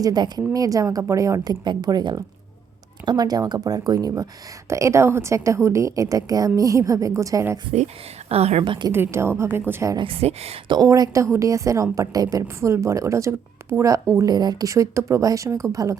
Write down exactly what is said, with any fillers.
যে দেখেন মেয়ের জামা কাপড়ে অর্ধেক ব্যাগ ভরে গেল, আমার জামা কাপড় আর কই নিব। তো এটাও হচ্ছে একটা হুডি, এটাকে আমি এইভাবে গোছায় রাখছি আর বাকি দুইটা ওভাবে গোছায় রাখছি। তো ওর একটা হুডি আছে রম্পার টাইপের ফুল বড়, ওটা হচ্ছে পুরা উলের আর কি, শৈত্য প্রবাহের সময় খুব ভালো